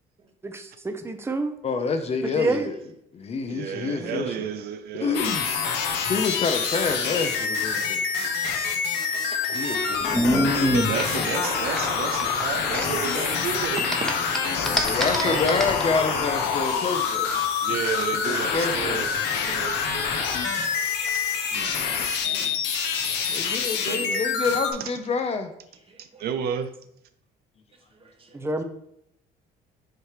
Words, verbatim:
sixty-two? Oh, that's Jay Elliott. He, he, yeah, he, Elliott is it. Yeah. He was kind of trash last year. Yeah. That's a, that's a, that's a, that's a, the other guys that still coach it. Yeah, they do the coach it. They, they, they did other good drive. It was. Jeremy?